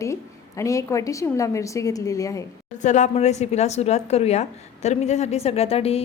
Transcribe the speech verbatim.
आणि एक वाटी शिमला मिरची घेतलेली आहे. तर चला आपण रेसिपीला सुरुवात करूया. तर मी त्यासाठी सगळ्यात आधी